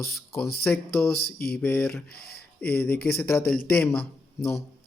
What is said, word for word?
conceptos y ver eh, de qué se trata el tema, ¿no?